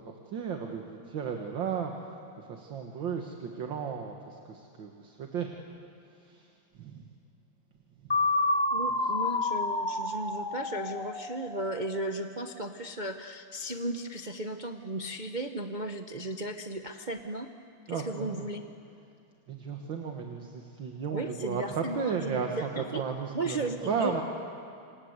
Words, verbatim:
portière, de vous tirer de là de façon brusque et violente. Est-ce que ce que vous souhaitez? Oui, non, je, je, je ne veux pas, je, je refuse. euh, Et je, je pense qu'en plus, euh, si vous me dites que ça fait longtemps que vous me suivez, donc moi je, je dirais que c'est du harcèlement. Qu'est-ce Ah, que vous me voulez? mais du harcèlement, mais nous essayons Oui, de c'est vous du rattraper, harcèlement. elle est à C'est- Oui, cent quatre-vingt-douze oui, je, kilomètres je- heure.